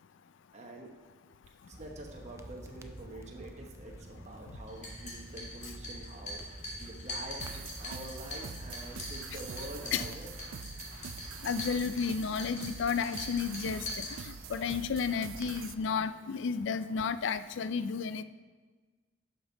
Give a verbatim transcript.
And it's not just about consuming information, it is it's about how we use the information, how we apply it in our lives and with the world around us. Absolutely, knowledge without action is just potential energy is not is does not actually do anything.